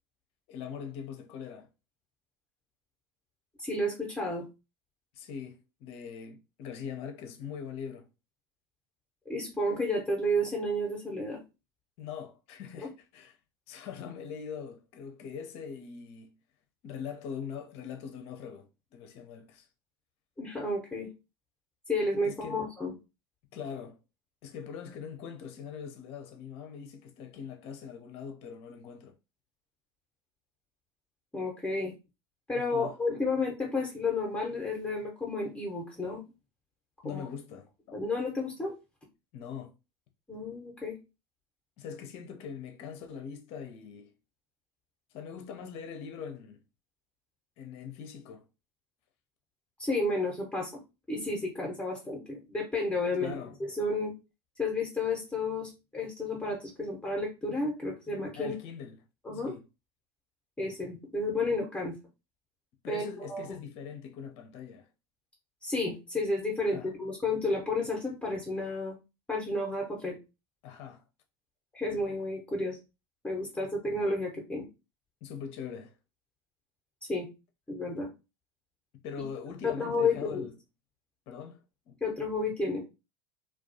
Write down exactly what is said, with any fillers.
El amor en tiempos de cólera. Sí, lo he escuchado. Sí, de García Márquez, muy buen libro. Y supongo que ya te has leído Cien años de soledad, No, ¿no? solo me he leído, creo que ese y Relato de un nau- Relatos de un náufrago de García Márquez. Ah, ok. Sí, él es muy Es que, famoso. claro, es que el problema es que no encuentro Cien años de soledad. O sea, mi mamá me dice que está aquí en la casa en algún lado, pero no lo encuentro. Ok. Pero Ajá, últimamente, pues lo normal es leerlo como en ebooks, ¿no? no me Como, gusta. ¿no, no te gusta? No. Mm, ok. O sea, es que siento que me canso la vista y... O sea, me gusta más leer el libro en, en, en físico. Sí, menos eso pasa. Y sí, sí, cansa bastante. Depende, obviamente. Claro. Si son, si has visto estos, estos aparatos que son para lectura, creo que se llama Ah, el Kindle. Kindle, Ajá. sí. Ese. Ese es bueno y no cansa. Pero ese, es que ese es Pero diferente que una pantalla. sí, sí, sí, es diferente. Ajá, Digamos, cuando tú la pones al set parece una, parece una hoja de papel. ajá. Es muy, muy curioso. Me gusta esa tecnología que tiene. Súper chévere. Sí, es verdad. ¿Y Pero qué otro últimamente he hobby dejado el... tienes? Perdón. ¿Qué otro hobby tiene?